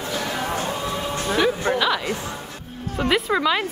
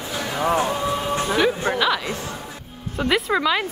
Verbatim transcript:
Super nice. So this reminds